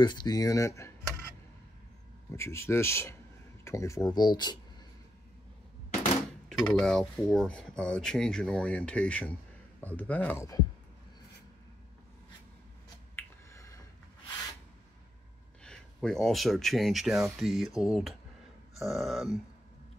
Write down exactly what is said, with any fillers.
with the unit, which is this twenty-four volts, to allow for uh, change in orientation of the valve. We also changed out the old um,